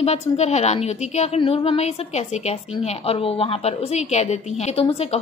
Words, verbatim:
बात सुनकर हैरानी होती कि आखिर नूर मामा ये सब कैसे कहती हैं और वो वहाँ पर उसे ही कह देती हैं कि तुम उसे